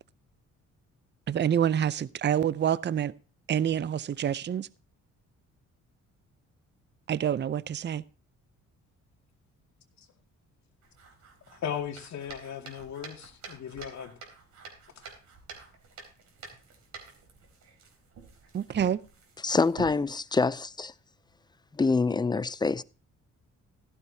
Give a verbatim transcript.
If anyone has, I would welcome it, any and all suggestions. I don't know what to say. I always say I have no words. I give you a hug. Okay. Sometimes just being in their space